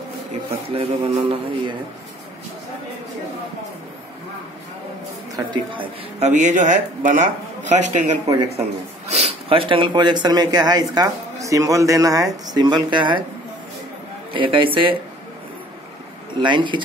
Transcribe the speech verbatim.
ये पतले में बनाना है, ये है थर्टी फाइव। अब ये जो है बना फर्स्ट एंगल प्रोजेक्शन में। फर्स्ट एंगल प्रोजेक्शन में क्या है, इसका सिंबल देना है। सिंबल क्या है, एक ऐसे लाइन खींच